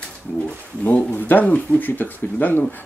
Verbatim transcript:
Вот. Но в данном случае, так сказать, в данном,